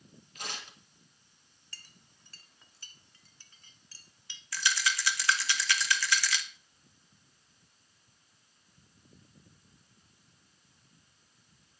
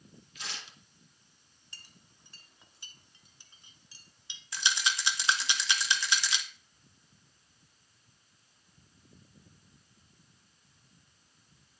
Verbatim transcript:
(no speech)